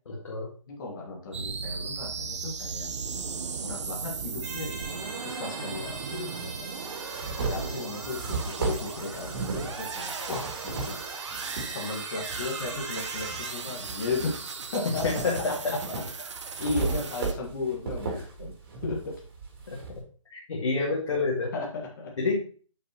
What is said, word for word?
Betul. Ini kalau nggak nonton ini film rasanya tuh kayak berat banget hidupnya gitu, pas kayak ada apa sih namanya tuh teman kelas gue kayak tuh jelek jelek itu kan gitu. Iya kan harus sebut iya betul itu. Jadi